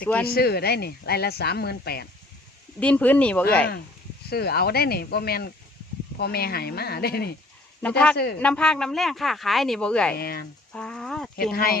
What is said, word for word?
ตะกี้ซื้อได้นี่รายละสามหมื่นแปดดินพื้นนี่บ่เอ่ยซื้อเอาได้นี่บ่แม่นพ่อแม่หายมาได้นี่น้ำพักน้ำพักน้ำแรงค่ะขายนี่บ่เอ่ยพาเฮ็ดให้